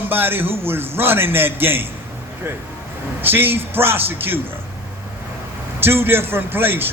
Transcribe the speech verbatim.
somebody who was running that game. Okay. Chief prosecutor. Two different places.